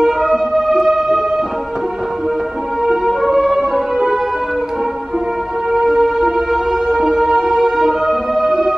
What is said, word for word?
(no speech)